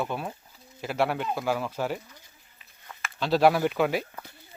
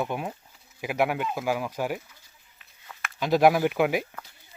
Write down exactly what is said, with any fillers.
ఇక్కడ దండం పెట్టుకున్నారు ఒకసారి అంత దండం పెట్టుకోండి.